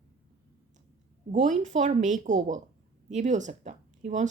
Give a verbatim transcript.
going for make over, ये भी हो सकता, ही वॉन्ट्स